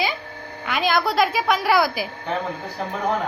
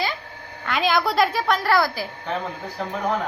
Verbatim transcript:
आणि अगोदरचे पंधरा होते. काय म्हणतो शंभर होणार.